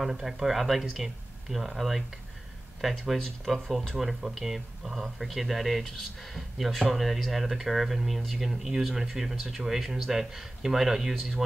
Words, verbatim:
on impact player. I like his game. You know, I like the fact he plays a full two hundred foot game uh, for a kid that age. Just, you know, showing that he's ahead of the curve and means you can use him in a few different situations that you might not use these one.